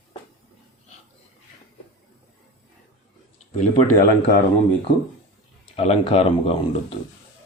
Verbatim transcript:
వెలుపటి అలంకారము మీకు అలంకారముగా ఉండొద్దు.